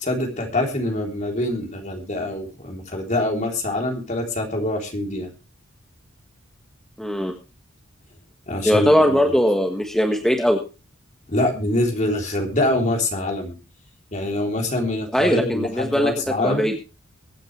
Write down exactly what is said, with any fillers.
تصدق انت تعرف ان ما ما بين غردقه وغردقه ومرسى علم ثلاث ساعات اربعة وعشرين دقيقه امم يعتبر عشان. برضو مش يعني مش بعيد قوي. لا بالنسبه للغردقه ومرسى علم، يعني لو مثلا من ايوه، القاهره لكن بالنسبه لحد لك انت مرسى هتبقى علم. بعيد.